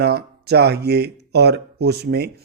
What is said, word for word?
चाहिए और उसमें